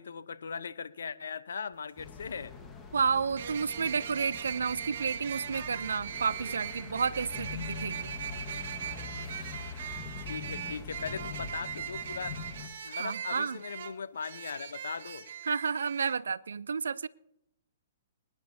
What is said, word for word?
तो वो कटोरा लेकर के आया था मार्केट से। वाओ, तुम उसमें डेकोरेट करना, उसकी प्लेटिंग उसमें करना पापड़ी चाट की, बहुत एस्थेटिक दिखेगी। ठीक है ठीक है, पहले तुम बता तो दो पूरा, मतलब हाँ, अभी से मेरे मुंह में पानी आ रहा है, बता दो। हाँ हाँ हाँ मैं बताती हूँ। तुम सबसे